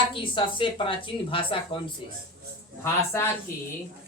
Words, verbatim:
की सबसे प्राचीन भाषा कौन सी? भाषा की